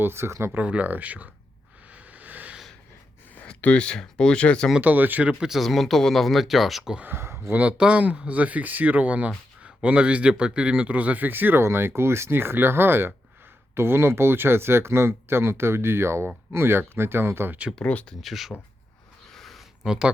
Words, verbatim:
цих направляючих. Тобто, виходить, металочерепиця змонтована в натяжку. Вона там зафіксована, вона везде по периметру зафіксована, і коли сніг лягає, то воно виходить як натягнуте одіяло. Ну, як натягнуте чи простинь, чи що. Отак